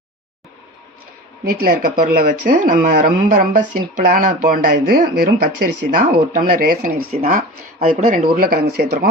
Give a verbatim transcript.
வீட்டில் இருக்க பொருளை வச்சு நம்ம ரொம்ப ரொம்ப சிம்பிளான போண்டா இது. வெறும் பச்சரிசி தான், ஒரு டம்ளர் ரேஷன் அரிசி தான், அது கூட ரெண்டு உருளைக்கிழங்கு சேர்த்துருக்கோம்.